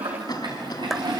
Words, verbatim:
(no speech)